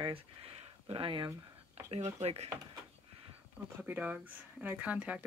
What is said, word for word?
guys, but I am. They look like little puppy dogs, and I contacted